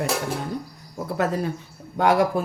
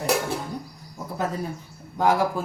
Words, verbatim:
పెడుతున్నాను. ఒక పది బాగా